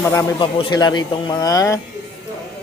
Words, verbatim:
Marami pa po sila ritong mga